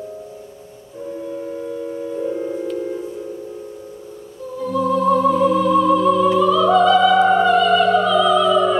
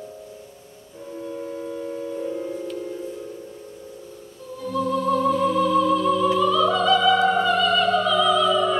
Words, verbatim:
(no speech)